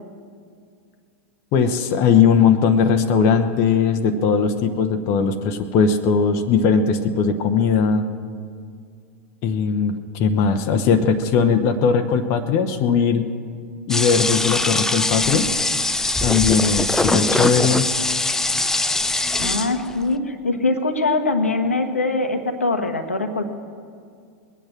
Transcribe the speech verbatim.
Pues hay un montón de restaurantes de todos los tipos, de todos los presupuestos, diferentes tipos de comida. Em, ¿qué más? Hacia atracciones, la Torre Colpatria, subir y ver desde la Torre Colpatria. También es súper chévere. Ah, sí. Sí he escuchado también ese- esta torre, la torre